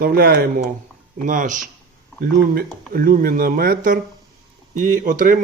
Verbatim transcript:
вставляємо наш люмінометр і отримуємо